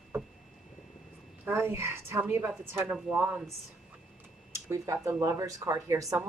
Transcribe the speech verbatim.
Hi, tell me about the Ten of Wands. We've got the Lovers card here. Someone